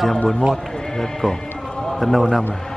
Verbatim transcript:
năm bốn mốt rất cổ, rất lâu năm rồi.